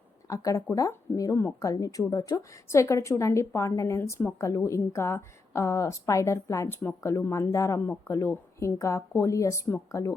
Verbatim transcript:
అక్కడ కూడా మీరు మొక్కల్ని చూడొచ్చు. సో ఇక్కడ చూడండి పాండనెన్స్ మొక్కలు, ఇంకా స్పైడర్ ప్లాంట్స్ మొక్కలు, మందారం మొక్కలు, ఇంకా కోలియస్ మొక్కలు,